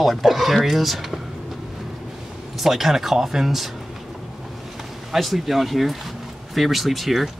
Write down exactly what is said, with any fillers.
like bunk areas. It's like kind of coffins. I sleep down here. Faber sleeps here.